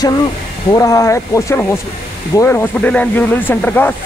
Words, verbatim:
हो रहा है question Goyal hospital and urology centre का